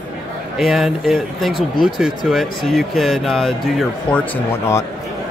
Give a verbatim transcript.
and it, things will Bluetooth to it, so you can uh, do your reports and whatnot.